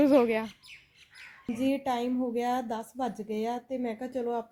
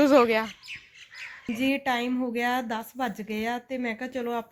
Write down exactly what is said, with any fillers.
ਹੋ ਗਿਆ ਜੀ। ਟਾਈਮ ਹੋ ਗਿਆ ਦਸ ਵੱਜ ਗਏ ਆ ਤੇ ਮੈਂ ਕਿਹਾ ਚਲੋ